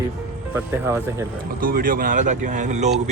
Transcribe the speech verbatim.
पत्ते हवा से हिल रहे हैं। तो तू वीडियो बना रहा था ताकि लोग